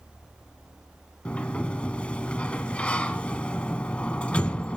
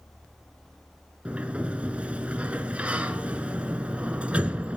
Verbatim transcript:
(no speech)